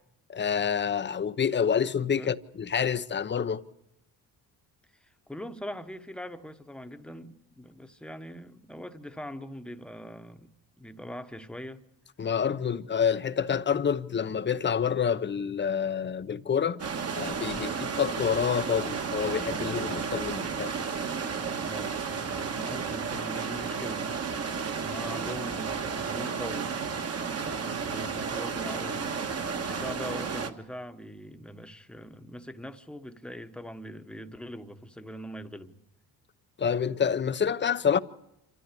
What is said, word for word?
آه وبي... واليسون بيكر مم. الحارس بتاع المرمى. كلهم صراحة في في لعيبة كويسة طبعا جدا، بس يعني أوقات الدفاع عندهم بيبقى بيبقى بعافية شوية. ما ارنولد، آه، الحته بتاعت ارنولد لما بيطلع بره بال آه، بالكوره، بيجيب خط وراه، هو هو بيحب الهجوم اكتر من الدفاع. اه ما ممكن يكون دي مشكلة، إن هو عندهم هجوم قوي وبرضه معاهم دفاع بقى، وقت ما الدفاع بي- ما بقاش ماسك نفسه، بتلاقي طبعا بي- بيتغلبوا، بيبقى فرصة كبيرة إن هم يتغلبوا. طيب انت المسيره بتاعت صلاح